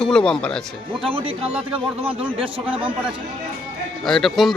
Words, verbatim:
কতগুলো বাম্পার আছে? মোটামুটি কালনা থেকে বর্ধমান ধরুন দেড়শো খানা বাম্পার আছে। এটা কোন